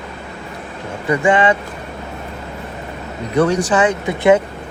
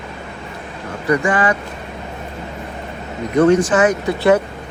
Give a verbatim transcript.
After that, we go inside to check